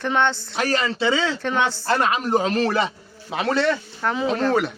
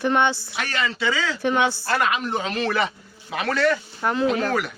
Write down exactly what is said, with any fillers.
في مصر حي انتريه في مصر. انا عامله عموله. معمول ايه؟ عموله عموله